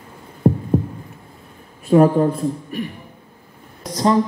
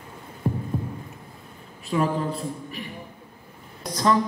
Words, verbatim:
Շնորհակալություն։